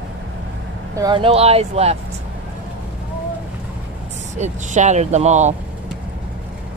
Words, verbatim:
There are no eyes left. It's, it shattered them all.